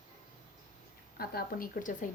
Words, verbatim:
आता आपण इकडच्या साईड